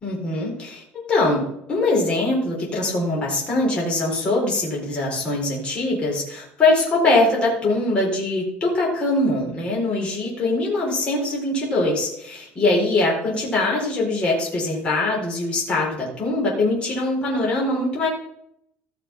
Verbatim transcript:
Uhum. Então, um exemplo que transformou bastante a visão sobre civilizações antigas foi a descoberta da tumba de Tutankhamon, né, no Egito em mil novecentos e vinte e dois. E aí, a quantidade de objetos preservados e o estado da tumba permitiram um panorama muito mais